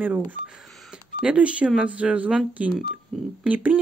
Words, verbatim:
миров. Следующий у нас же звонки не приняты.